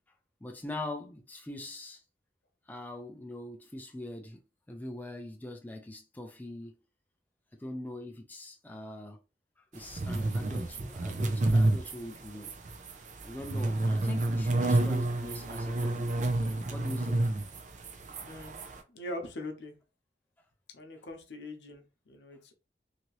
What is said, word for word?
But now it feels uh you know it feels weird everywhere. It's just like it's stuffy. I don't know if it's uh it's an adult adult adulthood, you know. I don't know. I think we should enjoy this as a hobby. What do you think? Mm, yeah, absolutely. When it comes to aging, you know, it's